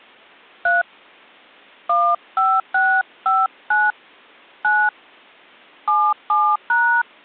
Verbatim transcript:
(no speech)